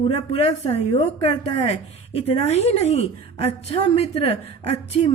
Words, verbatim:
पूरा पूरा सहयोग करता है। इतना ही नहीं, अच्छा मित्र अच्छी